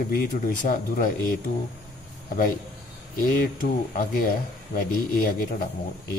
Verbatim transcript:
B two නිසා දුර A two හැබැයි A two අගය වැඩි A අගයට වඩා. මොකද